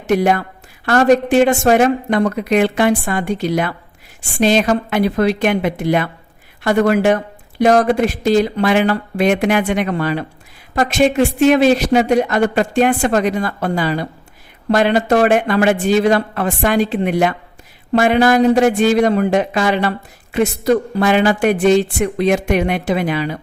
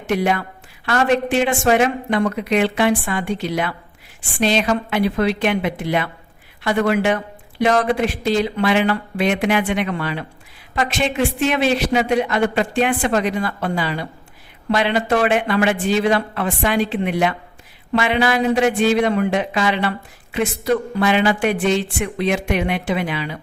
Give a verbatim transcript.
ില്ല ആ വ്യക്തിയുടെ സ്വരം നമുക്ക് കേൾക്കാൻ സാധിക്കില്ല, സ്നേഹം അനുഭവിക്കാൻ പറ്റില്ല. അതുകൊണ്ട് ലോകദൃഷ്ടിയിൽ മരണം വേദനാജനകമാണ്. പക്ഷേ ക്രിസ്തീയ വീക്ഷണത്തിൽ അത് പ്രത്യാശ പകരുന്ന ഒന്നാണ്. മരണത്തോടെ നമ്മുടെ ജീവിതം അവസാനിക്കുന്നില്ല. മരണാനന്തര ജീവിതമുണ്ട്. കാരണം ക്രിസ്തു മരണത്തെ ജയിച്ച് ഉയർത്തെഴുന്നേറ്റവനാണ്.